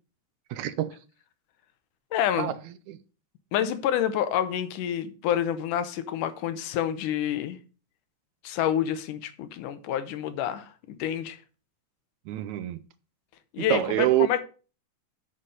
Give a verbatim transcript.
É, mas e, por exemplo, alguém que, por exemplo, nasce com uma condição de saúde, assim, tipo, que não pode mudar, entende? Uhum. E aí, Então, como é, eu como é,